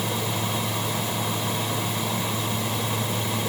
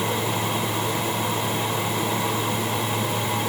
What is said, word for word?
(no speech)